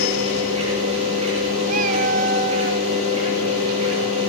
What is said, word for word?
(no speech)